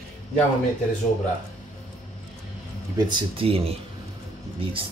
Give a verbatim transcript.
Andiamo a mettere sopra i pezzettini di